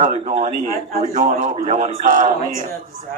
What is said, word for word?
Going in, so we're going over. Y'all want to call me in?